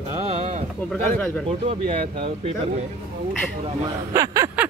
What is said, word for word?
हाँ, प्रकाश राज फोटो भी आया था पेपर में, वो तो पूरा